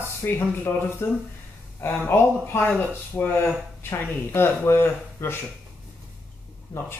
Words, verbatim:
three hundred odd of them. Um, all the pilots were Chinese, uh, were Russian, not Chinese.